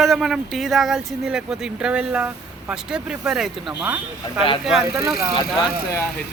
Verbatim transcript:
కదా మనం టీ తాగాల్సింది, లేకపోతే ఇంటర్వెల్ లా ఫస్టే ప్రిపేర్ అవుతున్నామా?